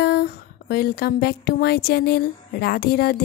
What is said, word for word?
Welcome back to my channel. Radhe Radhe.